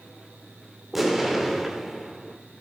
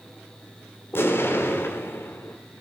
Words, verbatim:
(no speech)